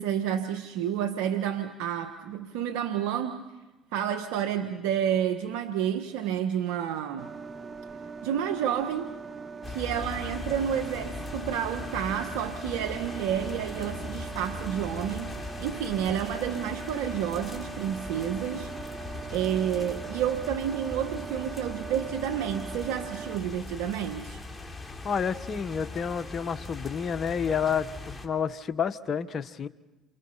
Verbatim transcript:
você já assistiu, a série da a, o filme da Mulan fala a história de, de uma geisha, né, de uma de uma jovem que ela entra no exército para lutar, só que ela é mulher e aí ela se disfarça de homem. Enfim, ela é uma das mais corajosas princesas. É, e eu também tenho outro filme que é o Divertidamente. Você já assistiu Divertidamente? Olha, assim, eu tenho, eu tenho uma sobrinha, né, e ela costumava assistir bastante, assim.